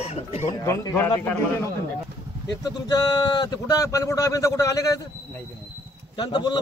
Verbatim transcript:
एक तर तुमच्या ते कुठं पाणीपुरवठा अभियंता कुठं आले काय? त्यांचं बोलणं